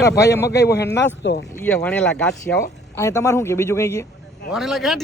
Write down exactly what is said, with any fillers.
ભાઈએ મગાવ્યો છે નાસ્તો એ વણેલા ગાંઠિયા. અહીં તમારે શું કે બીજું કઈ કે વણેલા ગાંઠિયા